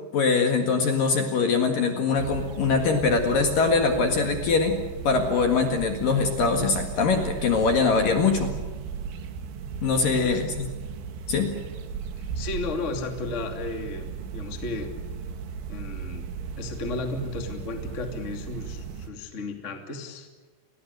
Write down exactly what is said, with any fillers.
pues entonces no se podría mantener como una, una temperatura estable a la cual se requiere para poder mantener los estados exactamente, que no vayan a variar mucho. No sé, ¿sí? Sí, no, no, exacto. La, eh, digamos que mm, este tema de la computación cuántica tiene sus, sus limitantes